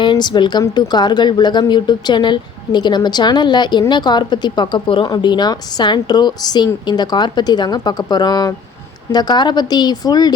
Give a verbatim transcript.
Friends, welcome to கார்கள் உலகம் YouTube channel. இன்றைக்கி நம்ம சேனலில் என்ன கார் பற்றி பார்க்க போகிறோம் அப்படின்னா சாண்ட்ரோ சிங் இந்த கார் பற்றி தாங்க பார்க்க போகிறோம். இந்த காரை பற்றி ஃபுல்